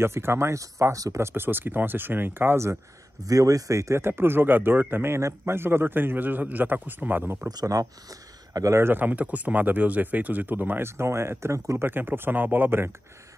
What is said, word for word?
ia ficar mais fácil para as pessoas que estão assistindo em casa ver o efeito. E até para o jogador também, né? Mas o jogador também já está acostumado. No profissional, a galera já está muito acostumada a ver os efeitos e tudo mais. Então é tranquilo para quem é profissional a bola branca.